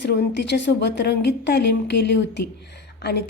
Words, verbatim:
विसरून तिच्यासोबत रंगीत तालीम केली होती आणि